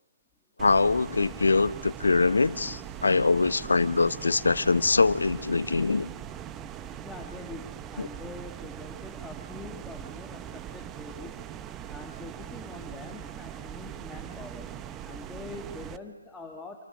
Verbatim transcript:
How they built the pyramids? I always find those discussions so intriguing. Yeah, they did, and they presented a few the more unstructured theories, and focusing on them and means man power. And they debunked a lot